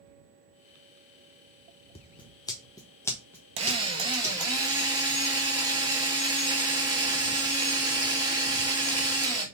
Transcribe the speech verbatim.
(no speech)